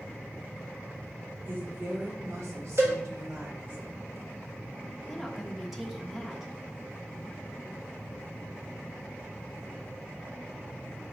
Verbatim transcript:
His very muscles seemed to relax. We're not going to be taking that.